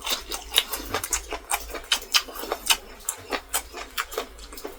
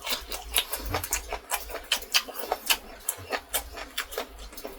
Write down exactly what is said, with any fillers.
(no speech)